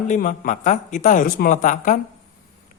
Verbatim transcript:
lima, maka kita harus meletakkan